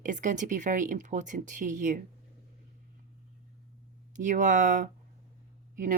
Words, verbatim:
is going to be very important to you. You are, you know,